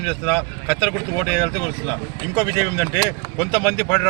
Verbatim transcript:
చేస్తున్నా కత్తెర గుర్తు ఓటు వేయాల్సి వస్తున్నా. ఇంకో విషయం ఏంటంటే కొంతమంది పడ